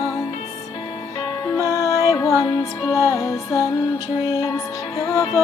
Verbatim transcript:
My once pleasant dreams, your voice